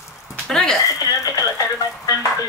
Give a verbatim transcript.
Bener gak? Nanti kalau taruh macam